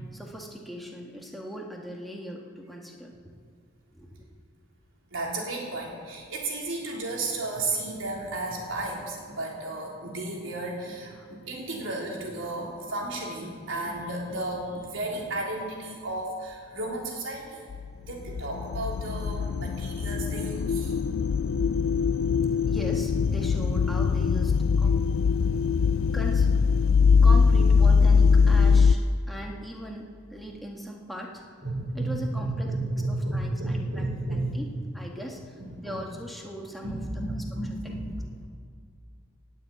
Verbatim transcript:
sophistication. It's a whole other layer to consider. That's a great point. It's easy to just uh, see them as pipes, but uh, they were integral to the functioning and the very identity of Roman society. Did they talk about the materials they used? Yes, they showed how they used con- cons- concrete, volcanic ash, and even lead in some parts. It was a complex mix of science and practicality, I guess. They also showed some of the construction techniques.